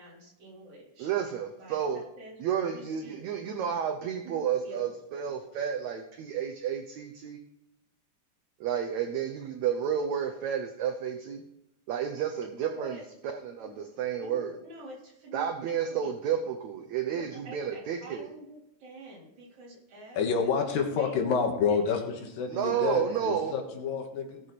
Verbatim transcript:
Listen, so you're you you you know how people uh, uh, spell fat like P H A T T, like, and then you the real word fat is F A T. Like it's just a different spelling of the same word. Stop being so difficult. It is you being a dickhead. Hey, yo, watch your fucking mouth, bro. That's what you said to your dad No, when he no. sucked you off, nigga.